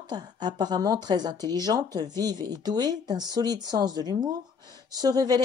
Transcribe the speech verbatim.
apparemment très intelligente, vive et douée d'un solide sens de l'humour, se révélait